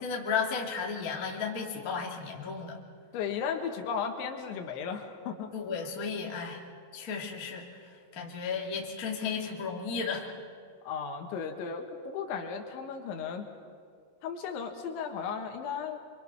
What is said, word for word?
现在不让现在查的严了，一旦被举报还挺严重的。对，一旦被举报，好像编制就没了。对，所以哎，确实是感觉也挺挣钱也挺不容易的。啊，对对，不过感觉他们可能，他们现在现在好像应该